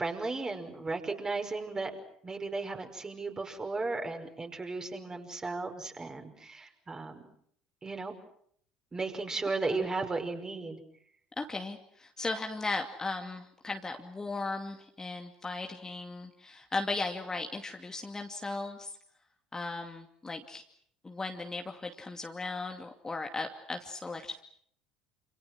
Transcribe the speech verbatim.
friendly and recognizing that maybe they haven't seen you before and introducing themselves and, um, you know, making sure that you have what you need. Okay. So having that um kind of that warm, inviting, um but yeah, you're right, introducing themselves, um like when the neighborhood comes around, or, or a, a select